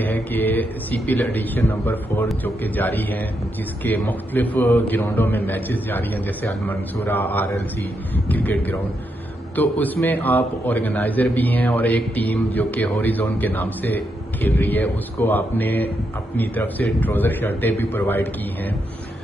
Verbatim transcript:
है कि CPL addition number four जो कि जारी है, जिसके मुख्तलिफ ग्राउंडों में मैचेस जारी हैं, जैसे अलमंसूरा आरएलसी क्रिकेट ग्राउंड, तो उसमें आप ऑर्गेनाइजर भी हैं और एक टीम जो कि हॉरिजॉन के नाम से खेल रही है, उसको आपने अपनी तरफ से ट्राउजर शर्टें भी प्रोवाइड की हैं।